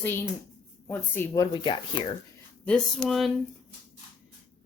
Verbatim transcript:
seen, let's see, what do we got here? This one